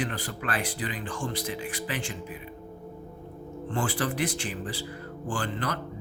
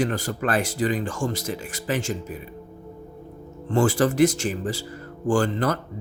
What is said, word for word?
supplies during the homestead expansion period. Most of these chambers were not